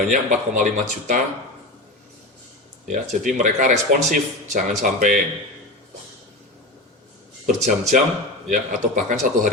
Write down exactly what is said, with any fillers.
hanya empat koma lima juta. Ya, jadi mereka responsif, jangan sampai berjam-jam ya, atau bahkan satu hari